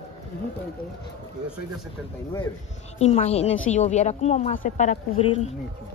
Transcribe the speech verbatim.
Yo soy de setenta y nueve. Imagínense, si yo viera cómo vamos a hacer para cubrir.